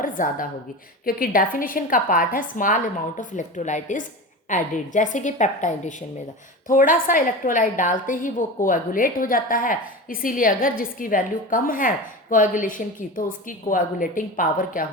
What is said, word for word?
ज़्यादा होगी, क्योंकि डेफिनेशन का पार्ट है small amount of electrolyte is added, जैसे कि पेप्टाइडेशन में था, थोड़ा सा इलेक्ट्रोलाइट डालते ही वो कोएगुलेट हो जाता है। इसीलिए अगर जिसकी वैल्यू कम है कोएगुलेशन की तो उसकी कोएगुलेटिंग पावर क्या